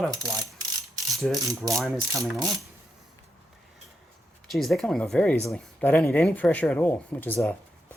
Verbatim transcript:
of like dirt and grime is coming off. Geez, they're coming off very easily. They don't need any pressure at all, which is a